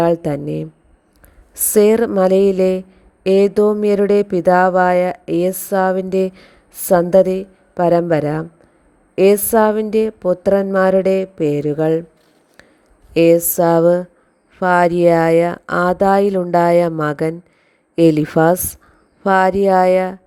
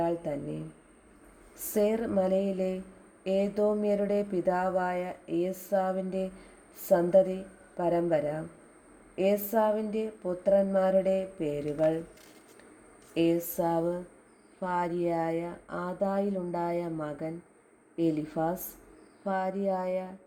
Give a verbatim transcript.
തന്നെ. സേർ മലയിലെ ഏദോമ്യരുടെ പിതാവായ ഏസാവിൻ്റെ സന്തതി പരമ്പര. ഏസാവിൻ്റെ പുത്രന്മാരുടെ പേരുകൾ. ഏസാവ് ഭാര്യയായ ആദായിലുണ്ടായ മകൻ എലിഫാസ്, ഭാര്യയായ